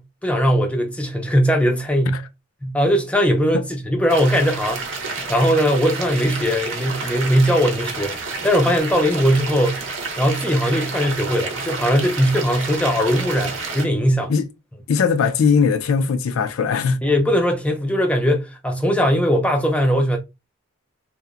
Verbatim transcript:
不想让我这个继承这个家里的餐饮啊，就是他也不是说继承，就不让我干这行。然后呢，我突然没学，没没没教我同学。但是我发现到了英国之后，然后自己好像就突然就学会了，就好像这的确好像从小耳濡目染，有点影响。一一下子把基因里的天赋激发出来了。也不能说天赋，就是感觉啊，从小因为我爸做饭的时候，我喜欢